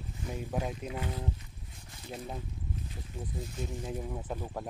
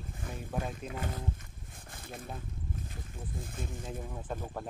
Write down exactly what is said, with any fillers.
may variety na yan lang. Gusto gusto niya yung nasa lupa lang.